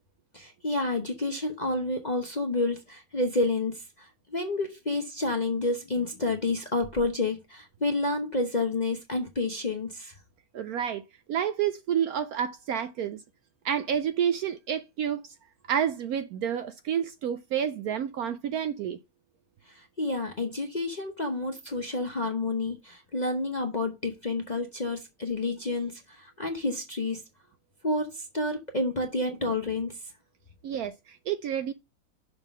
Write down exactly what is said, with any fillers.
Yeah, education always also builds resilience. When we face challenges in studies or projects, we learn perseverance and patience. Right. Life is full of obstacles, and education equips us with the skills to face them confidently. Yeah, education promotes social harmony, learning about different cultures, religions, and histories, foster empathy and tolerance. Yes, it reduces